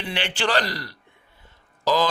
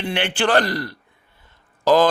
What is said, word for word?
natural or